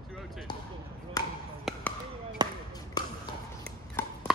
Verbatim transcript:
two oh two.